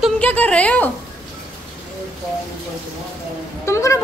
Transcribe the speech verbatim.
तुम क्या कर रहे हो? तुमको ना